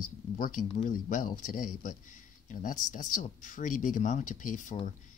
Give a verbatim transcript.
working really well today, but you know that's that's still a pretty big amount to pay for